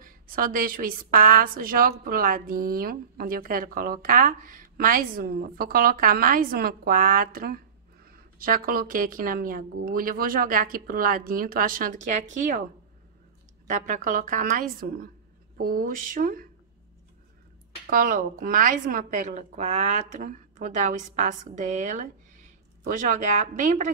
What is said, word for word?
Só deixo o espaço, jogo pro ladinho, onde eu quero colocar mais uma. Vou colocar mais uma quatro. Já coloquei aqui na minha agulha. Vou jogar aqui pro ladinho, tô achando que é aqui, ó. Dá pra colocar mais uma. Puxo. Coloco mais uma pérola quatro. Vou dar o espaço dela. Vou jogar bem pra